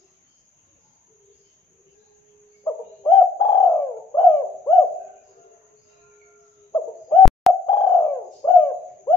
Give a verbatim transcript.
(no speech)